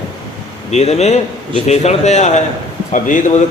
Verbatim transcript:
वेद में विशेषणतया है। अब वेद बोध